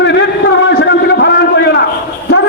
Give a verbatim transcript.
ব্যক্তির বয়স সেখান থেকে ধারণ করিও না।